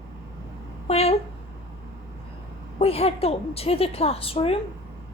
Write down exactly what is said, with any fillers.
Well, we had gotten to the classroom